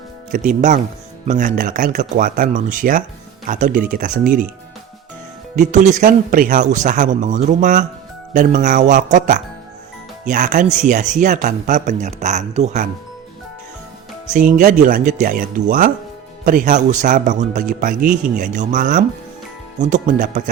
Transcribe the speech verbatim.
ketimbang mengandalkan kekuatan manusia atau diri kita sendiri. Dituliskan perihal usaha membangun rumah dan mengawal kota yang akan sia-sia tanpa penyertaan Tuhan. Sehingga dilanjut di ayat dua, perihal usaha bangun pagi-pagi hingga jauh malam untuk mendapatkan